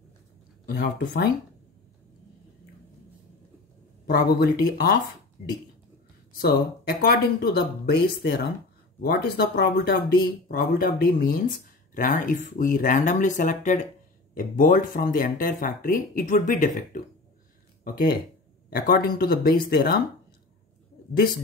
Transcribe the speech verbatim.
You have to find probability of D. So according to the Bayes theorem, what is the probability of D? Probability of D means if we randomly selected a bolt from the entire factory, it would be defective. Okay. According to the Bayes theorem, this